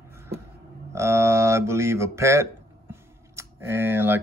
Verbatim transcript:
uh, I believe a pet, and like